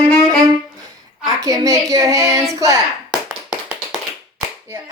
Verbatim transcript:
I can make your hands clap.